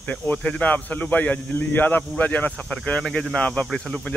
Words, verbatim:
ਤੇ ਉੱਥੇ ਜਨਾਬ ਸੱਲੂ ਭਾਈ ਅੱਜ ਜਲੀਆ ਦਾ ਪੂਰਾ ਜਿਹੜਾ ਸਫ਼ਰ ਕਰਨਗੇ ਜਨਾਬ ਆਪਣੀ ਸੱਲੂ